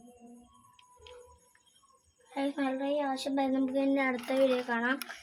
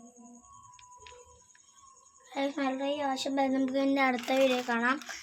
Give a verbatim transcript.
വളരെ മോശം. നമുക്ക് ഇനി അടുത്ത വീഡിയോ കാണാം.